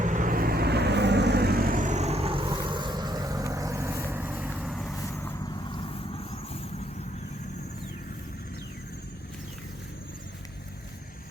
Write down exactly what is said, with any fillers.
(no speech)